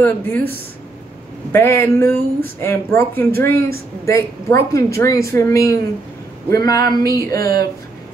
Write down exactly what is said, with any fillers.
abuse, bad news, and broken dreams. They broken dreams for me remind me of